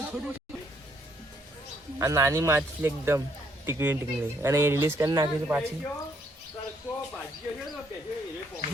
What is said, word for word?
અને નાની માછલી એકદમ ટીકડી ટીકડી અને એ રિલીઝ કરી નાખી છે પાછી.